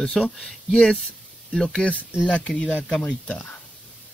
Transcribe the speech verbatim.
eso, y es lo que es la querida camarita.